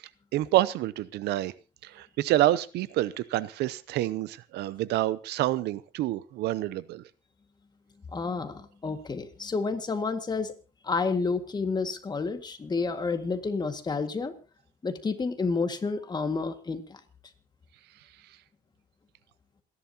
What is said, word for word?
impossible to deny, which allows people to confess things uh, without sounding too vulnerable. Ah, okay. So when someone says, I low key miss college, they are admitting nostalgia, but keeping emotional armor intact.